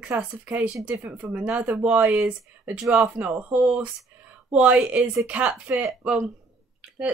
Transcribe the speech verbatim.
classification different from another? Why is a giraffe not a horse? Why is a cat fit? Well,